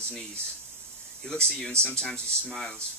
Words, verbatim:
his knees. He looks at you and sometimes he smiles.